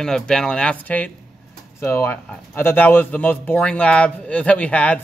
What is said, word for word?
of vanillin acetate. So I, I thought that was the most boring lab that we had.